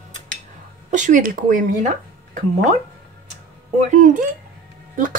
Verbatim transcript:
وشويه د الكويمينه كمون، وعندي